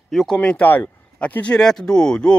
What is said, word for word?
e o comentário. Aqui direto do, do